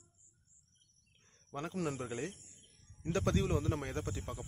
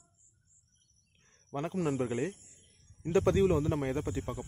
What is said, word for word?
வணக்கம் நண்பர்களே, இந்த பதிவில் வந்து நம்ம எதை பற்றி பார்க்க